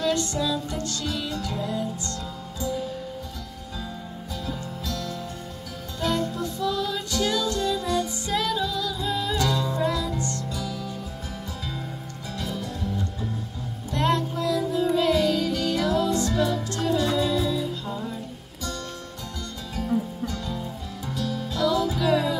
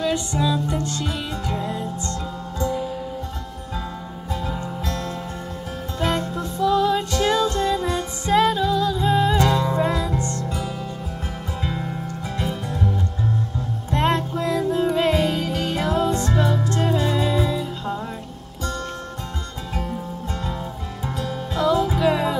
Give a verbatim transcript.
for something she dreads. Back before children had settled her friends. Back when the radio spoke to her heart. Oh girl.